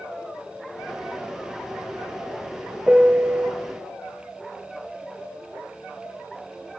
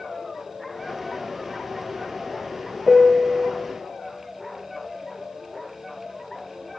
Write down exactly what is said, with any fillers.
(no speech)